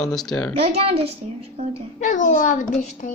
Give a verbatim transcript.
On the stairs. Go down the stairs. Go down. Go up the stairs.